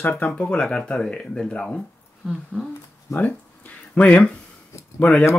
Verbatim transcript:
usar tampoco la carta de, del dragón. Uh-huh. ¿Vale? Muy bien. Bueno, ya hemos